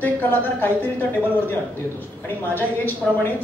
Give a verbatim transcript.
प्रत्येक कलाकार काहीतरी त्या टेबलवरती देत असतो आणि माझ्या एज प्रमाणे